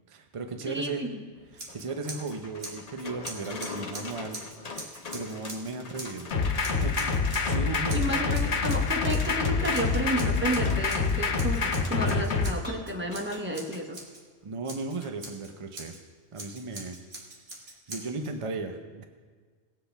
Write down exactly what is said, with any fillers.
Pero qué chévere ese, Sí, qué chévere ese hobby. Yo, yo he querido aprender a leer un manual, pero no, no me he atrevido. y más o menos, ¿cómo qué te, qué te gustaría, por ejemplo, aprender de, de, como, como relacionado con el tema de manualidades y eso? No, a mí me gustaría aprender crochet. A mí sí me... Yo, yo lo intentaría.